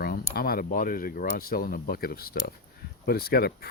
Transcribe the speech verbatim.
from. I might have bought it at a garage sale in a bucket of stuff. But it's got a